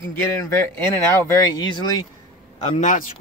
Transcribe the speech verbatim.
can get in, very, in and out very easily. I'm not